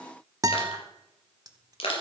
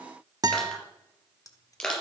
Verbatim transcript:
(no speech)